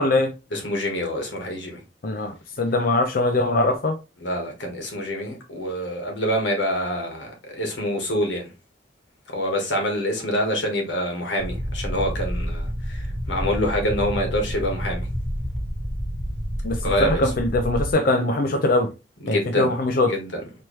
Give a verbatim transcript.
ولا ايه؟ اسمه جيمي، اه اسمه الحقيقي جيمي. انا تصدق ما اعرفش انا دي، ما اعرفها. لا لا، كان اسمه جيمي، وقبل بقى ما يبقى اسمه سول يعني. هو بس عمل الاسم ده علشان يبقى محامي، عشان هو كان معمول له حاجة ان هو ما يقدرش يبقى محامي. بس بصراحه غير كان في اسمه. ال- في المسلسل كان محامي شاطر قوي، يعني فكره جدا محامي شاطر. جدا.